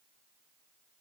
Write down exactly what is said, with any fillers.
(no speech)